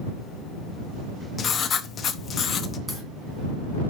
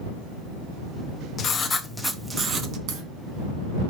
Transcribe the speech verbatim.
(no speech)